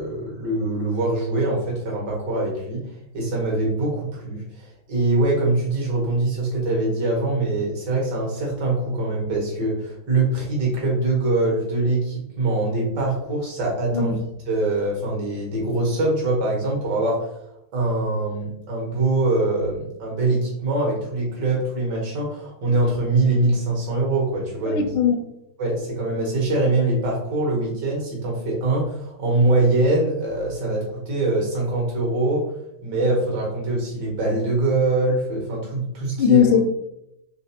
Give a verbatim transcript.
le le voir jouer, en fait, faire un parcours avec lui et ça m'avait beaucoup plu et ouais, comme tu dis, je rebondis sur ce que tu avais dit avant, mais c'est vrai que ça a un certain coût quand même parce que le prix des clubs de golf, de l'équipement, des parcours, ça atteint Mmh. vite, heu, enfin des des grosses sommes, tu vois? Par exemple, pour avoir un un beau, heu, un bel équipement avec tous les clubs, tous les machins, on est entre mille et mille cinq cents euros quoi, tu vois? Oui, quand même. Ouais, c'est quand même assez cher et même les parcours le week-end, si tu en fais un, en moyenne, heu, ça va te coûter, heu, cinquante euros. Mais il faudra compter aussi les balles de golf, enfin tout tout ce qui est Donc c'est